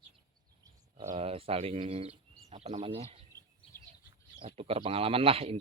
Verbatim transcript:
uh, saling apa namanya uh, tukar pengalaman lah.